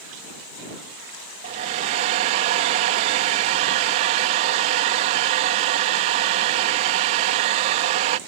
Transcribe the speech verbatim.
(no speech)